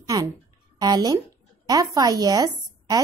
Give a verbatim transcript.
N. Allen, F I S